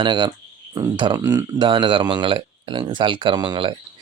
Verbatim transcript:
ദാനകർ ധർമ്മ ദാനധർമ്മങ്ങളെ അല്ലെങ്കിൽ സൽക്കർമ്മങ്ങളെ